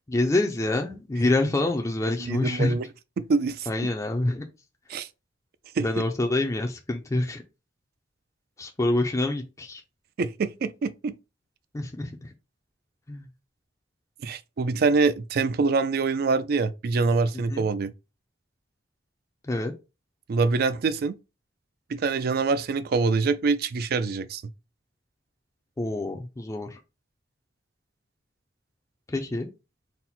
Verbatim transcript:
Gezeriz ya. Viral falan oluruz belki. Boş ver. Yenilmezlik diyorsun. Aynen abi. Ben ortadayım ya. Sıkıntı yok. Bu spora boşuna mı gittik? Bu bir tane Temple Run diye oyun vardı ya. Bir canavar Hı seni hı. kovalıyor. Evet. Labirenttesin. Bir tane canavar seni kovalayacak ve çıkış arayacaksın. Oo zor. Peki.